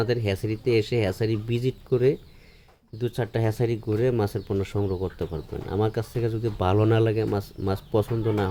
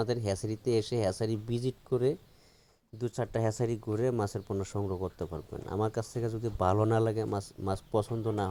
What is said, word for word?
আমাদের হ্যাচারিতে এসে hatchery visit করে দু চারটা হ্যাচারি ঘুরে মাছের পণ্য সংগ্রহ করতে পারবেন। আমার কাছ থেকে যদি ভালো না লাগে, মাছ মাছ পছন্দ না